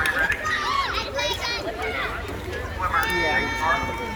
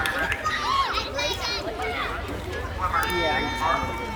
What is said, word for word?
Yeah.